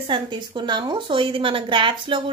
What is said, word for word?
అని తీసుకున్నాము. సో ఇది మన గ్రాఫ్స్ లో